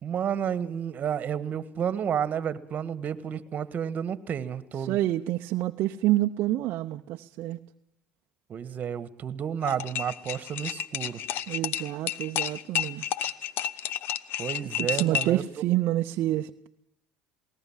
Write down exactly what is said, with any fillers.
Mano, em- ah, é o meu plano A, né, velho? Plano B, por enquanto, eu ainda não tenho. Isso Tô... aí, tem que se manter firme no plano A, mano, tá certo. Pois é, o tudo ou nada, uma aposta no escuro. Exato, exato, mano. Pois Tem que é, se mano, manter eu tô... firme, mano, nesse